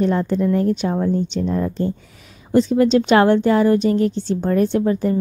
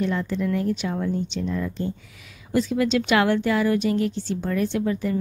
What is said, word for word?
हिलाते रहना है कि चावल नीचे ना रखें। उसके बाद जब चावल तैयार हो जाएंगे किसी बड़े से बर्तन